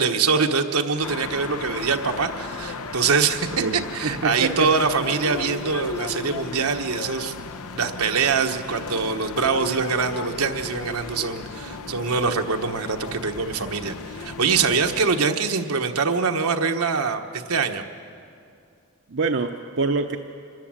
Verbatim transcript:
televisor, entonces todo el mundo tenía que ver lo que veía el papá. Entonces, ahí toda la familia viendo la Serie Mundial y esas, las peleas, cuando los Bravos iban ganando, los Yankees iban ganando, son, son uno de los recuerdos más gratos que tengo de mi familia. Oye, ¿sabías que los Yankees implementaron una nueva regla este año? Bueno, por lo que